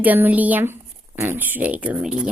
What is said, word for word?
gömüleyim. Şuraya gömüleyim.